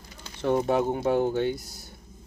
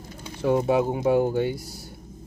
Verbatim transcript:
So bagong bago guys.